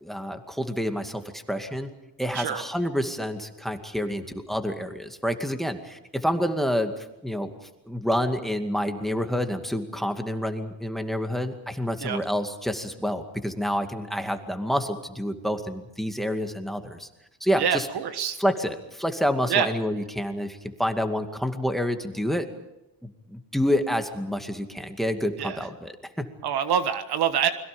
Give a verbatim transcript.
uh, cultivated my self-expression, it has a Sure. hundred percent kinda carried into other areas, right? 'Cause again, if I'm gonna, you know, run in my neighborhood, and I'm so confident running in my neighborhood, I can run Yep. somewhere else just as well, because now I can I have the muscle to do it both in these areas and others. So, yeah, Yeah, of just course. flex it. Flex that muscle Yeah. anywhere you can, and if you can find that one comfortable area to do it, do it as much as you can. Get a good pump Yeah. out of it. Oh, I love that, I love that.